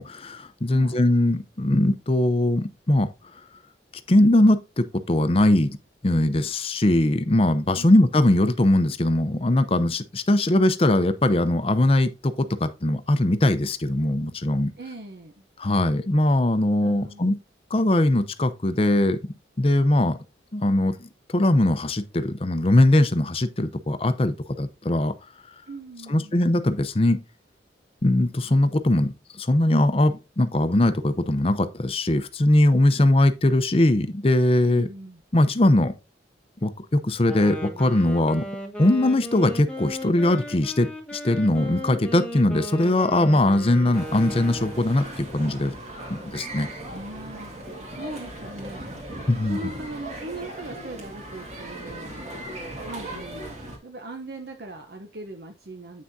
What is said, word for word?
全然、うんと、まあ、危険だなってことはない、え、ですし、まあ、場所にも多分よると思うんですけども、あ、なんかあの、し下調べしたらやっぱりあの、危ないとことかってのはあるみたいですけども、もちろん。ええ。はい。まあ、あの、繁華街の近くで、で、まあ、あの、トラムの走ってる、あの、路面電車の走ってるとこあたりとかだったら、うん。その周辺だったら別に、うんと、そんなことも、そんなに、ああ、なんか危ないとかいうこともなかったですし、普通にお店も開いてるし、で、うん。まあ、一番の、わくよくそれで分かるのは、あの、女の人が結構一人歩きしてしてるのを見かけたっていうので、それは、ああ、まあ、安全なの安全な証拠だなっていう感じでですね。ああ、そうですよね。うん。ほんとにあの、女の人が一人で歩くっていうのはよくあって、はい、あの、やっぱり安全だから歩ける街なん